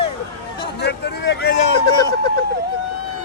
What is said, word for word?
ਮੇਰੇ ਤੋਂ ਨਹੀਂ ਵੇਖਿਆ ਜਾਊਗਾ।